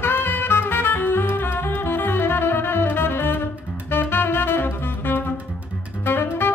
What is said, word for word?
(no speech)